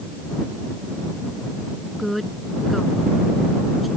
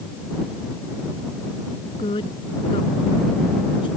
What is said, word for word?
Good, go.